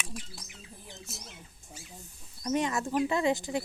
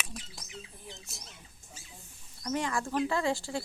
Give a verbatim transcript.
আমি আধ ঘন্টা রেস্টে রেখে